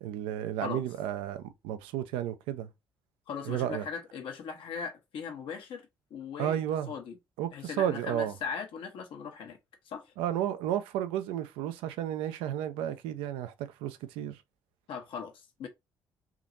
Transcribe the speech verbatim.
ال- العميل خلاص. يبقى مبسوط يعني وكده. خلاص ايه يبقى شوف لك رأيك؟ حاجة، يبقى شوف لك حاجة فيها مباشر ايوه، واقتصادي، بحيث ان احنا واقتصادي خمس اه. ساعات ونخلص ونروح هناك، صح؟ اه نو- نوفر جزء من الفلوس عشان نعيشها هناك بقى، اكيد يعني هنحتاج فلوس كتير. طب خلاص.